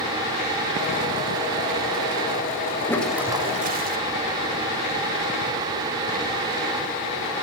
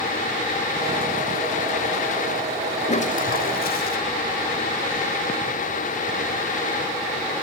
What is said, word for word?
(no speech)